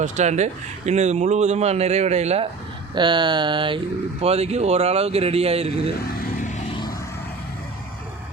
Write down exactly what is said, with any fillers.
Bus stand இன்னும் இது முழுவதுமாக நிறைவடையில் இப்போதைக்கு ஓரளவுக்கு ரெடியாக இருக்குது.